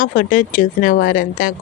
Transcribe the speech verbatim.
ఆ ఫోటో చూసిన వారంతా